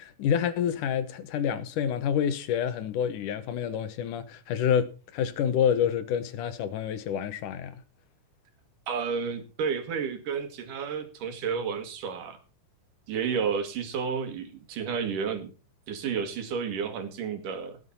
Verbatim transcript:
你的孩子才才才两岁吗？他会学很多语言方面的东西吗？还是还是更多的就是跟其他小朋友一起玩耍呀？呃，对，会跟其他同学玩耍，也有吸收语其他语言，也是有吸收语言环境的